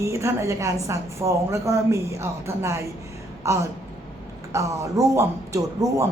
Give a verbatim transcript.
ท่านอัยการสั่งฟ้องแล้วก็มีทนายร่วมโจทย์ร่วม